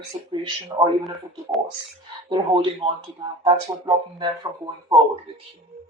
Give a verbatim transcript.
separation or even if a divorce. They're holding on to that. That's what's blocking them from going forward with you.